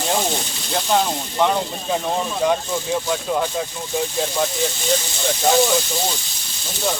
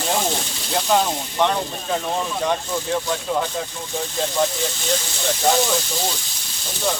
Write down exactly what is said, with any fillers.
નેવું એકાણું બાણું પંચાણું ચારસો બે પાંચસો સાત આઠ નવ દસ અગિયાર બાર તેર તેર રૂપિયા ચારસો ચૌદ પંદર